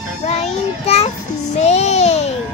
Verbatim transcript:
Rain, that's me.